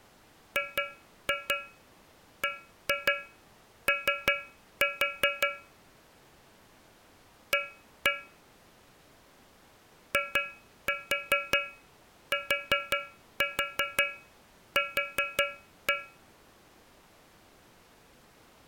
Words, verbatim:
(no speech)